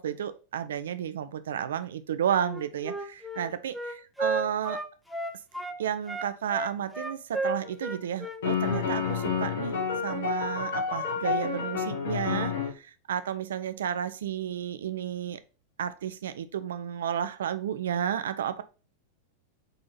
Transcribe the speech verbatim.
waktu itu adanya di komputer Abang itu doang gitu ya. Nah tapi, eee, s yang Kakak amatin setelah itu gitu ya, "Oh ternyata aku suka nih sama apa, gaya bermusiknya," atau misalnya cara si ini artisnya itu mengolah lagunya atau apa